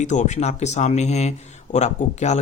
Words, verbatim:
तो ऑप्शन आपके सामने हैं और आपको क्या